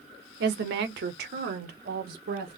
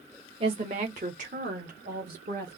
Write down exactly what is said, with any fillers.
As the actor turned, Paul's breath